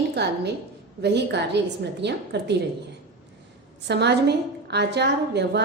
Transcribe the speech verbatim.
काल में वही कार्य स्मृतियाँ करती रही हैं। समाज में आचार व्यवहार